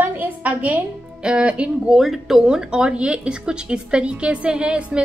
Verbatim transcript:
One is again in gold tone और ये इस कुछ इस तरीके से है। इसमें